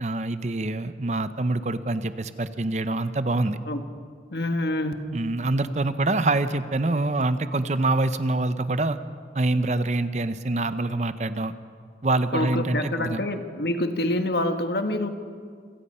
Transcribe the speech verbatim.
ఆ! ఇది మా తమ్ముడి కొడుకు అని చెప్పేసి పరిచయం చేయడం అంతా బావుంది. ఓహ్! హుహు. హ్మ్. అందరితోనూ కూడా హాయ్ చెప్పాను. అంటే కొంచెం నా వయసున్న వాళ్ళతో కూడా ఆహ్, ఏం బ్రదర్ ఏంటి అనేసి నార్మల్‌గా మాట్లాడడం. వాళ్ళు కూడా ఓకే. ఓకే. ఏంటంటే కొద్దిగా అక్కడంటే మీకు తెలియని వాళ్ళతో గూడా మీరు